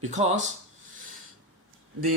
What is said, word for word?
because the